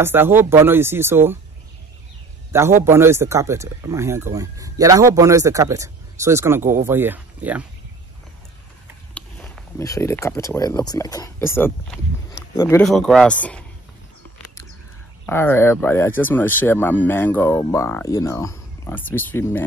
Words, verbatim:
That's the whole bundle, you see, so that whole bundle is the carpet. Where's my hand going? Yeah, that whole bundle is the carpet. So it's gonna go over here. Yeah. Let me show you the carpet what it looks like. It's a it's a beautiful grass. All right, everybody. I just want to share my mango, my you know, my sweet sweet mango.